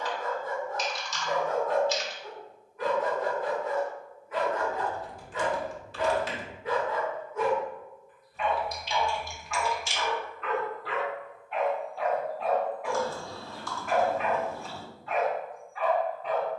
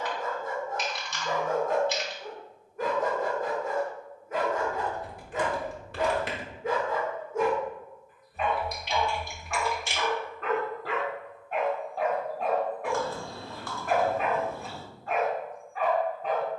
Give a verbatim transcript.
(no speech)